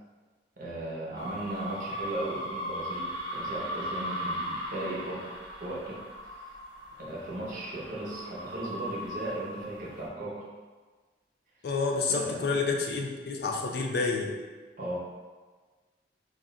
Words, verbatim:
آه عملنا ماتش حلو قوي قدام البرازيل، البرازيل اعتزلنا الفارق في وقته آه في ماتش خلص حتى خلص بضربة جزاء لو انت فاكر بتاع كوكا. اه بالظبط، الكرة اللي جت في ايد ايد عفاضيل باين. اه